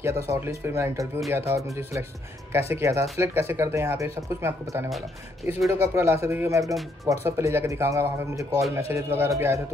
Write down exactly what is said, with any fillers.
किया था short list, फिर मेरा इंटरव्यू लिया था और मुझे सिलेक्ट कैसे किया था, सिलेक्ट कैसे करते हैं यहाँ पे, सब कुछ मैं आपको बताने वाला हूँ। तो इस वीडियो का पूरा लास्ट तक मैं अपने व्हाट्सअप पर ले जाकर दिखाऊंगा, वहाँ पर मुझे कॉल मैसेजेस वगैरह भी आए थे।